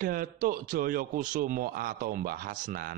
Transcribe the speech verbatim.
Datuk Joyokusumo atau Mbah Hasnan